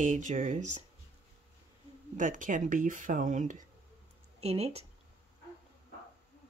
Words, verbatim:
majors that can be found in it.